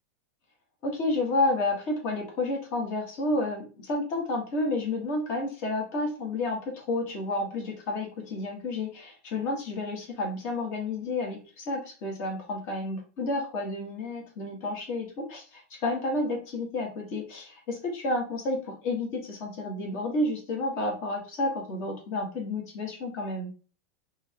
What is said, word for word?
OK, je vois. Bah, après pour les projets transversaux, heu, ça me tente un peu, mais je me demande quand même si ça va pas sembler un peu trop, tu vois? En plus du travail quotidien que j'ai. Je me demande si je vais réussir à bien m'organiser avec tout ça, parce que ça va me prendre quand même beaucoup d'heures, quoi, de m'y mettre, de m'y pencher et tout. J'ai quand même pas mal d'activités à côté. Est-ce que tu as un conseil pour éviter de se sentir débordé justement par rapport à tout ça, quand on veut retrouver un peu de motivation quand même?